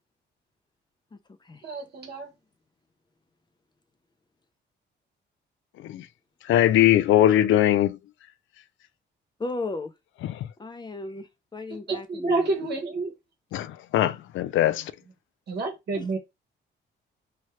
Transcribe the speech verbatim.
That's okay. Go ahead, Sandar. Hi Dee, how are you doing? Oh, I am fighting back and back and winning. Huh, fantastic. Well, that's good.